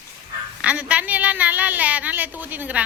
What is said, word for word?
அந்த தண்ணி எல்லாம் நல்லா இல்ல, அதனால எடுத்து ஊத்தினுக்குறாங்க.